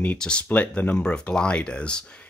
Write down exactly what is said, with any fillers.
need to split the number of gliders